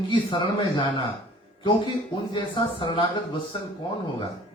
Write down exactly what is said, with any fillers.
उनकी शरण में जाना, क्योंकि उन जैसा शरणागत वत्सल कौन होगा।